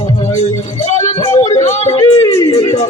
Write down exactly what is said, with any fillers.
কি